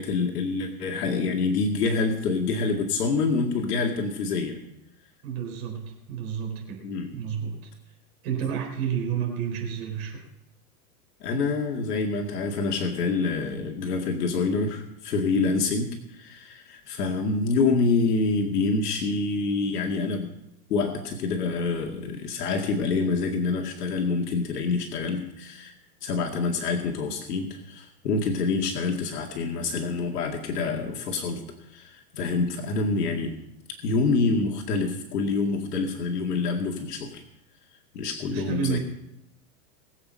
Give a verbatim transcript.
ال ال يعني دي الجهة الجهة اللي بتصمم وانتوا الجهة التنفيذية. بالظبط بالظبط كده مظبوط. انت بقى احكي لي يومك بيمشي ازاي في الشغل؟ انا زي ما انت عارف انا شغال جرافيك ديزاينر فريلانسنج، فيومي بيمشي يعني انا وقت كده ساعات يبقى ليا مزاج ان انا اشتغل، ممكن تلاقيني اشتغلت سبع تمن ساعات متواصلين، وممكن تلاقيني اشتغلت ساعتين مثلا وبعد كده فصلت، فاهم؟ فانا يعني يومي مختلف، كل يوم مختلف عن اليوم اللي قبله في الشغل، مش كلهم زي